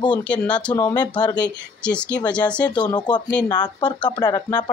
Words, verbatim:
वो उनके नथुनों में भर गई, जिसकी वजह से दोनों को अपनी नाक पर कपड़ा रखना पड़ा।